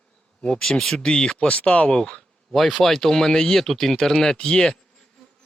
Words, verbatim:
В общем, сюди їх поставив. Wi-Fi то в мене є, тут інтернет є.